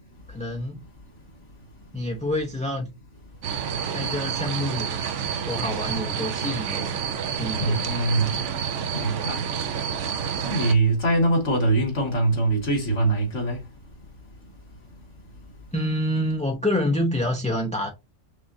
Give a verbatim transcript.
可能你也不会知道那个项目多好玩，有多吸引你。你在那么多的运动当中，你最喜欢哪一个呢？嗯，我个人就比较喜欢打